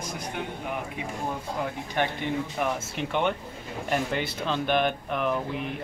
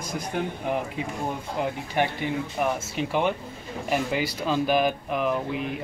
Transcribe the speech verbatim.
System uh, capable of uh, detecting uh, skin color, and based on that uh, we